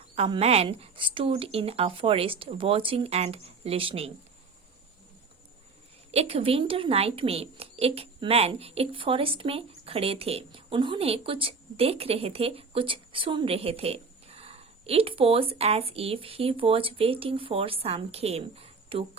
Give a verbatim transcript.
A man stood in a forest watching and listening. एक winter night में एक man एक फॉरेस्ट में खड़े थे. उन्होंने कुछ देख रहे थे, कुछ सुन रहे थे. It was as if he was waiting for some game to